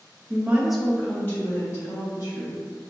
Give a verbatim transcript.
You might as well come to it and tell the truth.